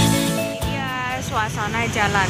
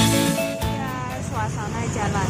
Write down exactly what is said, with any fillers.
Ya, suasana jalan.